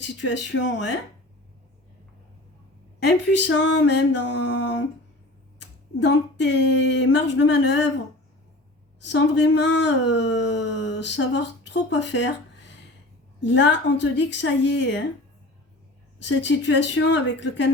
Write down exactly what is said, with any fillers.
situation, hein, impuissant même dans, dans tes marges de manœuvre, sans vraiment euh, savoir trop quoi faire. Là, on te dit que ça y est, hein, cette situation avec le canal